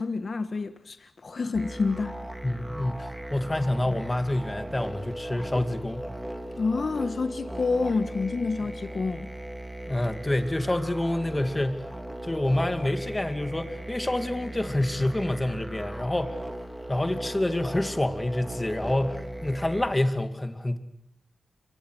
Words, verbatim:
米辣，所以也不是不会很清淡。嗯嗯，我突然想到，我妈最喜欢带我们去吃烧鸡公。哦，烧鸡公，重庆的烧鸡公。嗯，对，就烧鸡公那个是，就是我妈就没事干，就是说，因为烧鸡公就很实惠嘛，在我们这边，然后，然后就吃的就是很爽一只鸡，然后那个它辣也很很很